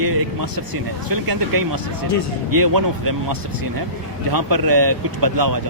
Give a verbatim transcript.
ये एक master scene है, इस फिल्म के अंदर कई मास्टर सीन है, ये one of them master scene है जहाँ पर कुछ बदलाव आ जाता है।